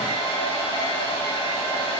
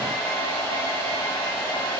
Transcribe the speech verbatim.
(no speech)